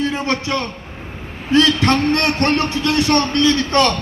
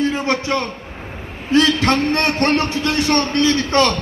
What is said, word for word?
일을 거쳐 이 당내 권력 투쟁에서 밀리니까